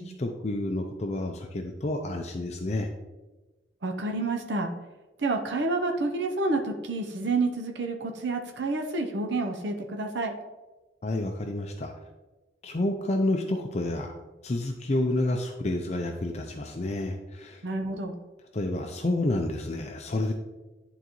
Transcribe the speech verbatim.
特有の言葉を避けると安心ですね。わかりました。では、会話が途切れそうな時、自然に続けるコツや使いやすい表現を教えてください。はい、わかりました。共感の一言や続きを促すフレーズが役に立ちますね。なるほど。例えば、そうなんですね。それ